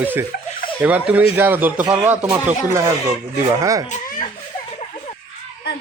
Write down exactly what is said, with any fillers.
হয়েছে। এবার তুমি যারা ধরতে পারবা তোমার চোখ খুললে হ্যাঁ দিবা। হ্যাঁ